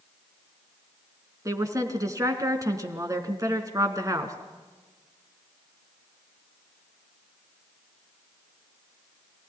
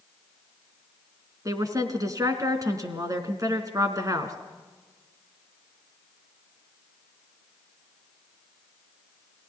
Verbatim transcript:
They were sent to distract our attention while their Confederates robbed the house.